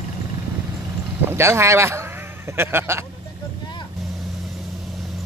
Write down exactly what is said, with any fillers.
Ông chở hai ba